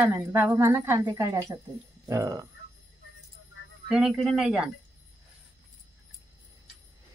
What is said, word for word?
बाबू माना खांदे काढ़ा सकते किणे किणे नहीं जान।